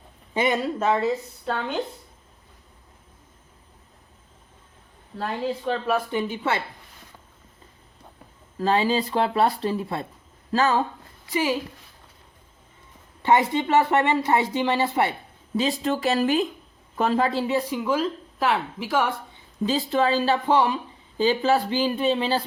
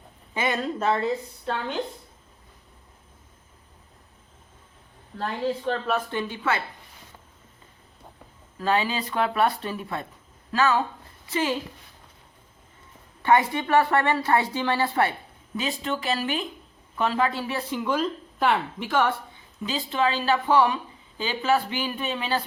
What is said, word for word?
and the rest term is nine a square plus twenty-five. nine a square plus twenty-five. Now see, thirty plus five and thirty minus five. These two can be converted into a single term because these two are in the form a plus b into a minus